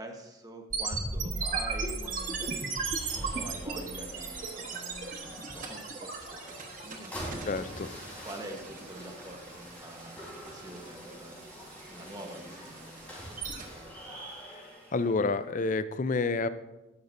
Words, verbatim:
Adesso quando lo fai, quando non hai voglia di Certo. qual è il tuo tipo di rapporto con una passione, con una nuova disciplina? Allora, ehm, come a